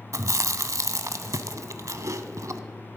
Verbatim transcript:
(no speech)